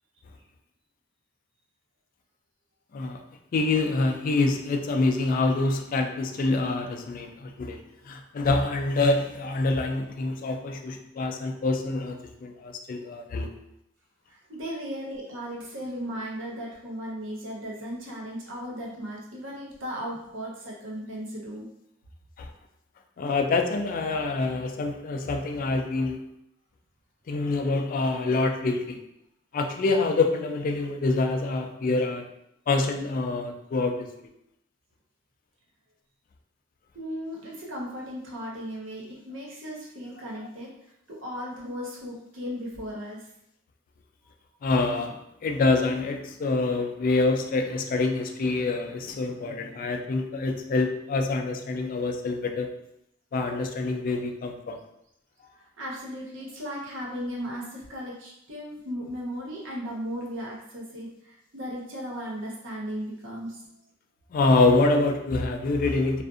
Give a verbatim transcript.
Uh, he uh, he is. It's amazing how those characters still uh, resonate uh, today, and the under underlying themes of a social class and personal uh, judgment are still uh, relevant. They really are. It's a reminder that human nature doesn't challenge all that much, even if the outward circumstances do. Uh, that's an, uh, some, uh, something I've been thinking about uh, a lot lately. Actually, how the fundamental human desires are here are constant uh, throughout history. Hmm, it's a comforting thought in a way. It makes us feel connected to all those who came before us. Uh, it does, and its uh, way of stu- studying history uh, is so important. I think it's helped us understanding ourselves better by understanding where we come from. Absolutely, it's like having a massive collective m- memory, and the more we access it, the richer our understanding becomes. Uh, what about you? Have you read anything?